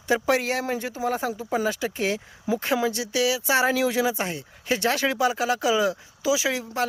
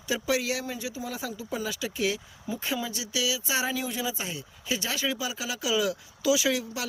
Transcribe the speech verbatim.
तर पर्याय म्हणजे तुम्हाला सांगतो पन्नास टक्के मुख्य म्हणजे ते चारा नियोजनच आहे. हे ज्या शेळीपालकाला कळलं तो शेळीपाल